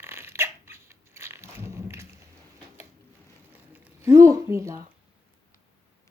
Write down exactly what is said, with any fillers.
Yuh Mila.